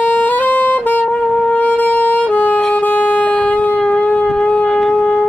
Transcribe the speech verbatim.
(no speech)